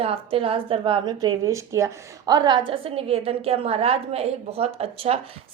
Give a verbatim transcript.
हफ्ते राज दरबार में प्रवेश किया और राजा से निवेदन किया, महाराज मैं एक बहुत अच्छा